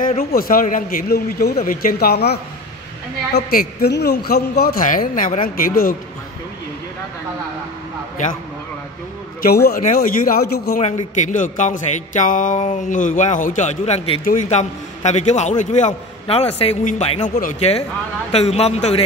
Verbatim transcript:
Rút hồ sơ thì đăng kiểm luôn đi chú, tại vì trên con á nó kẹt cứng luôn, không có thể nào mà đăng kiểm được. Mà chú gì dưới đó đang... Dạ. Chú... chú nếu ở dưới đó chú không đăng kiểm được, con sẽ cho người qua hỗ trợ chú đăng kiểm, chú yên tâm. Tại vì cái mẫu này chú biết không, nó là xe nguyên bản, không có độ chế, từ mâm từ đèn.